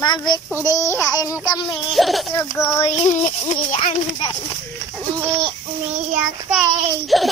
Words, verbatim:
Mabigdihan kami, sugoy ni, ni Andan, ni, ni Yakay.